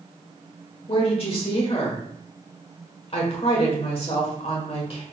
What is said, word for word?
"Where did you see her?" I prided myself on my